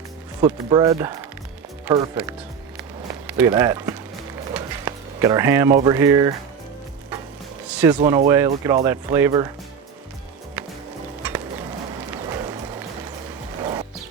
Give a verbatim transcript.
Flip the bread. Perfect. Look at that. Got our ham over here, sizzling away. Look at all that flavor.